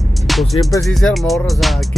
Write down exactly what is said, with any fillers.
pues siempre sí se armó, o sea, aquí